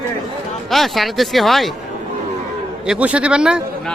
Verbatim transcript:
হ্যাঁ সাড়ে তেইশ কে হয়, একুশে দেবেন না?